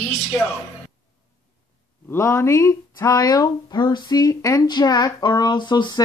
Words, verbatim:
Ishko. Lonnie, Tile, Percy, and Jack are also